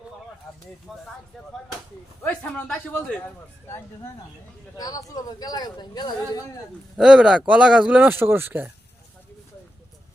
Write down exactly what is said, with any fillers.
ওই সামনে দাসি বলছে এ বেটা কলা গাছগুলো নষ্ট করিস কে?